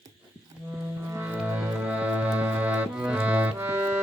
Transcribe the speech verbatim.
(no speech)